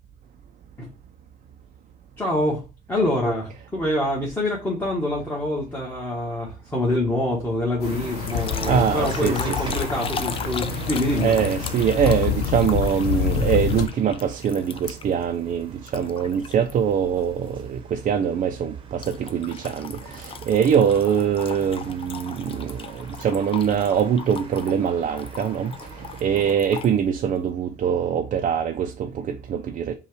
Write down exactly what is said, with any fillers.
Ciao, allora, come va? Mi stavi raccontando l'altra volta, insomma, del nuoto, dell'agonismo, Ah, però poi sì, non hai sì, sì. completato tutto. Dimmi, dimmi. Eh, sì, è, diciamo, mh, è l'ultima passione di questi anni, diciamo, ho iniziato, questi anni ormai sono passati quindici anni e io, eh, mh, diciamo, non, ho avuto un problema all'anca, no? E, e quindi mi sono dovuto operare, questo un pochettino più di, re-